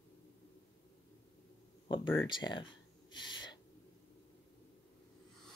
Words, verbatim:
what birds have.